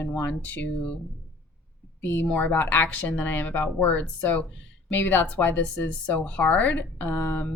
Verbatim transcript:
and want to be more about action than I am about words. So maybe that's why this is so hard. Um,